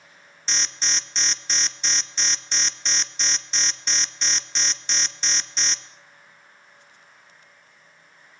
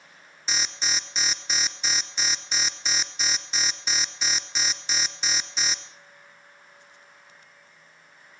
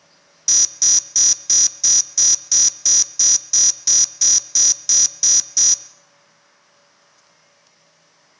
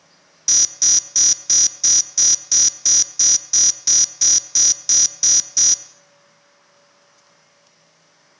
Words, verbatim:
(no speech)